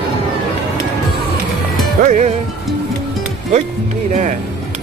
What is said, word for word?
เฮ้ยเฮ้ยนี่แน่